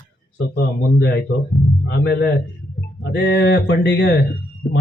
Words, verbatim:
ಸ್ವಲ್ಪ ಮುಂದೆ ಆಯಿತು. ಆಮೇಲೆ ಅದೇ ಫಂಡಿಗೆ